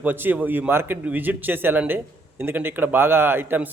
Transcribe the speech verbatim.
వచ్చి ఈ market visit చేసేయాలండి, ఎందుకంటే ఇక్కడ బాగా ఐటమ్స్